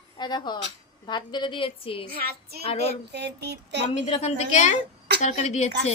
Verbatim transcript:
এই দেখো ভাত বেড়ে দিয়েছি আর ওর মাম্মিদের ওখান থেকে তরকারি দিয়েছে।